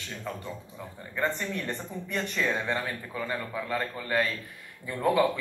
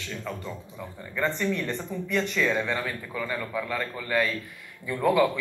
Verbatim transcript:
autoctone. Grazie mille, è stato un piacere veramente, colonnello, parlare con lei di un luogo a cui